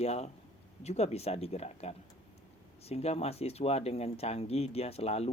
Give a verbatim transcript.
juga bisa digerakkan. Sehingga mahasiswa dengan canggih dia selalu